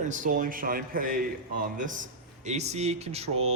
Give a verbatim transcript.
Installing ShinePay on this A C control